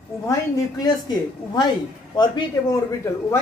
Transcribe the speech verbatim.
उभय न्यूक्लियस के उभय ऑर्बिट एवं ऑर्बिटल उभय